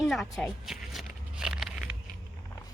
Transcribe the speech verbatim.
inaczej.